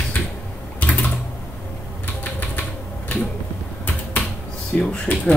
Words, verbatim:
Se eu chegar